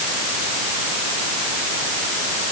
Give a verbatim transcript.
(no speech)